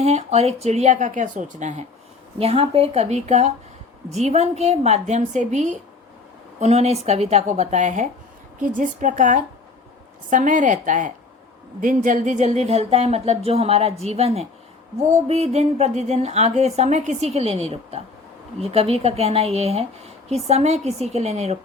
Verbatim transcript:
हैं और एक चिड़िया का क्या सोचना है। यहाँ पे कवि का जीवन के माध्यम से भी उन्होंने इस कविता को बताया है कि जिस प्रकार समय रहता है, दिन जल्दी जल्दी ढलता है, मतलब जो हमारा जीवन है वो भी दिन प्रतिदिन आगे, समय किसी के लिए नहीं रुकता। ये कवि का कहना ये है कि समय किसी के लिए नहीं रुकता।